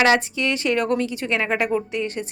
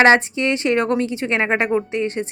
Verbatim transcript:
আর আজকে সেই রকমই কিছু কেনাকাটা করতে এসেছি।